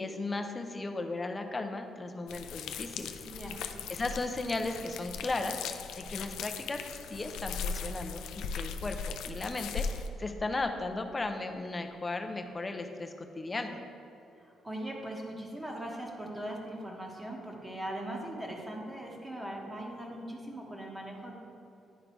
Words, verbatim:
es más sencillo volver a la calma tras momentos difíciles. Yeah. Esas son señales que son claras de que las prácticas sí están funcionando y que el cuerpo y la mente se están adaptando para manejar mejor el estrés cotidiano. Oye, pues muchísimas gracias por toda esta información, porque además de interesante es que me va, va a ayudar muchísimo con el manejo